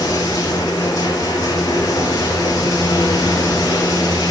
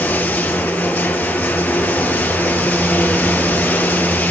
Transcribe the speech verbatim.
(no speech)